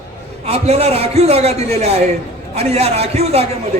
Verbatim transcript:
आपल्याला राखीव जागा दिलेल्या आहेत आणि या राखीव जागेमध्ये